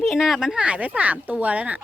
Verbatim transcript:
พี่นาฏมันหายไปสามตัวแล้วน่ะ